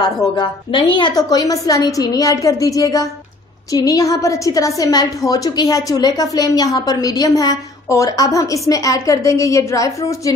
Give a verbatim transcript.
होगा। नहीं है तो कोई मसला नहीं, चीनी ऐड कर दीजिएगा। चीनी यहाँ पर अच्छी तरह से मेल्ट हो चुकी है। चूल्हे का फ्लेम यहाँ पर मीडियम है और अब हम इसमें ऐड कर देंगे ये ड्राई फ्रूट्स।